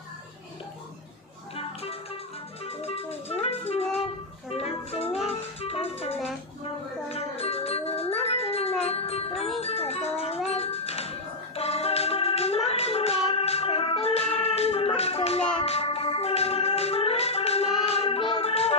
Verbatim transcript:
(no speech)